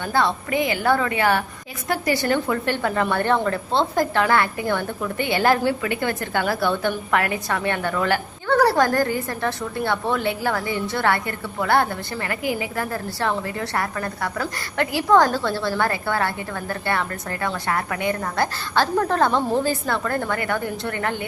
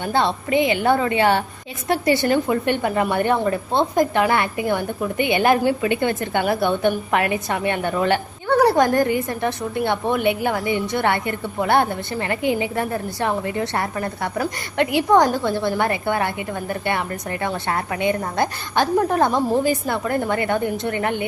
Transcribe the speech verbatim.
வந்து அப்படியே எல்லாரோடைய எக்ஸ்பெக்டேஷனும் ஃபுல்ஃபில் பண்ணுற மாதிரி அவங்களுடைய பர்ஃபெக்டான ஆக்டிங்கை வந்து கொடுத்து எல்லாருக்குமே பிடிக்க வச்சிருக்காங்க கௌதம் பழனிசாமி அந்த ரோலை. இவங்களுக்கு வந்து ரீசெண்டாக ஷூட்டிங் அப்போ லெக்ல வந்து இன்ஜூர் ஆகியிருக்கு போல. அந்த விஷயம் எனக்கு இன்னைக்கு தான் தெரிஞ்சிச்சு அவங்க வீடியோ ஷேர் பண்ணதுக்கு அப்புறம். பட் இப்போ வந்து கொஞ்சம் கொஞ்சமாக ரெக்கவர் ஆகிட்டு வந்திருக்கேன் அப்படின்னு சொல்லிட்டு அவங்க ஷேர் பண்ணியிருந்தாங்க. அது மட்டும் இல்லாமல் மூவிஸ்னா கூட இந்த மாதிரி ஏதாவது இன்ஜூரினா